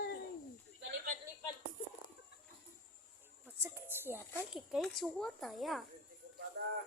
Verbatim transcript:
Palipad-lipad. Masakit yata, kikay suwata ya.